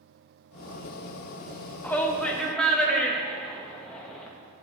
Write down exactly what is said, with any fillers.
Holy humanity!